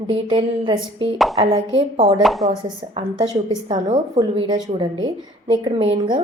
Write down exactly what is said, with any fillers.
Detail recipe అలాగే powder process అంతా చూపిస్తాను. ఫుల్ వీడియో చూడండి. నేను ఇక్కడ మెయిన్గా